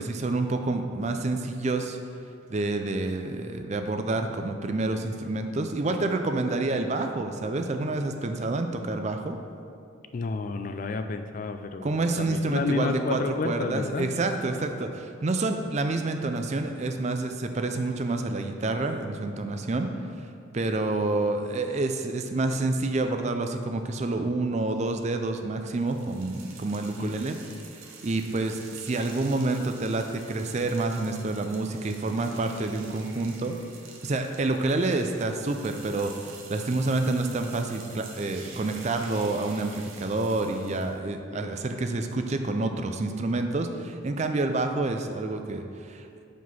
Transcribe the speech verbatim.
sí son un poco más sencillos de, de, de abordar como primeros instrumentos. Igual te recomendaría el bajo, ¿sabes? ¿Alguna vez has pensado en tocar bajo? No, no lo había pensado, pero... Como es un instrumento igual de cuatro cuerdas, cuerdas exacto, exacto. No son la misma entonación, es más, es, se parece mucho más a la guitarra en su entonación, pero es, es más sencillo abordarlo así como que solo uno o dos dedos máximo, como, como el ukulele. Y pues si algún momento te late crecer más en esto de la música y formar parte de un conjunto, o sea, el ukelele está súper, pero lastimosamente no es tan fácil eh, conectarlo a un amplificador y ya eh, hacer que se escuche con otros instrumentos. En cambio el bajo es algo que